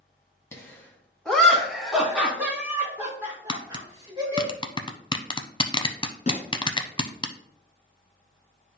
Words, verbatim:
(no speech)